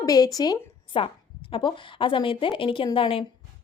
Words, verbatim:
ബേച്ചയും സ. അപ്പോൾ ആ സമയത്ത് എനിക്ക് എന്താണ്